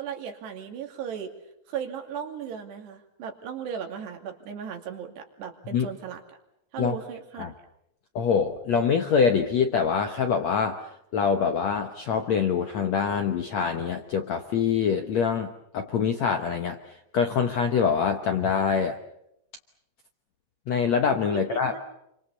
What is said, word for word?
ละเอียดขนาดนี้นี่เคย เคยล่อ ล่องเรือไหมคะ? แบบล่องเรือแบบมหา แบบในมหาสมุทรอะ แบบเป็นอือ โจรสลัดอะ ถ้าเรรา ู้ว่าเคย ขนาดเนี้ย โอ้โฮ เราไม่เคยอะดิพี่ แต่ว่าแค่แบบว่า เราแบบว่าชอบเรียนรู้ทางด้านวิชาเนี้ย Geography เรื่อง อ่า ภูมิศาสตร์ อะไรเงี้ย ก็ค่อนข้างที่แบบว่าจำได้ ในระดับหนึ่งมีเปเลยก็็นได้ ไหม?